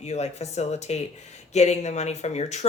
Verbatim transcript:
you like facilitate getting the money from your trust